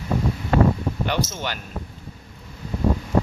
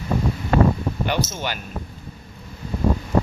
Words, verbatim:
แล้วส่วน